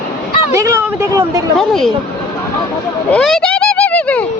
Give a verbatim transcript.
দেখলাম আমি দেখলাম দেখলাম এই